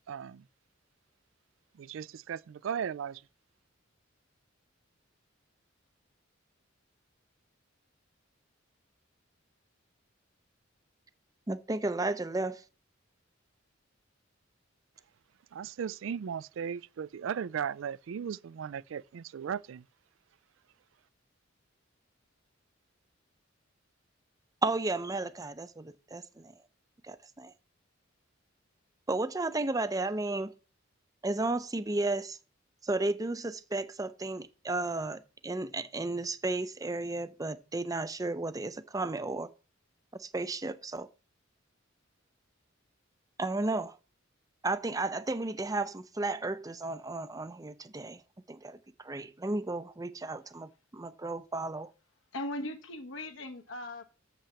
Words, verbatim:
Um, we just discussed them, but go ahead, Elijah. I think Elijah left. I still see him on stage, but the other guy left. He was the one that kept interrupting. Oh yeah, Malachi. That's what. It, that's the name. Got his name. But what y'all think about that? I mean, it's on C B S, so they do suspect something uh in in the space area, but they're not sure whether it's a comet or a spaceship. So I don't know. I think I, I think we need to have some flat earthers on, on, on here today. I think that'd be great. Let me go reach out to my, my bro follow. And when you keep reading uh